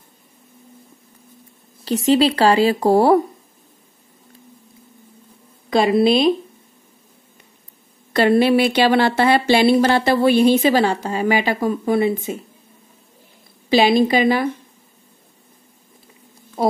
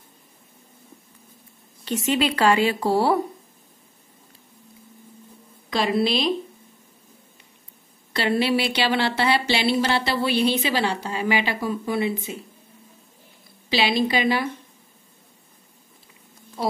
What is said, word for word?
किसी भी कार्य को करने करने में क्या बनाता है, प्लानिंग बनाता है, वो यहीं से बनाता है, मेटा कंपोनेंट से। प्लानिंग करना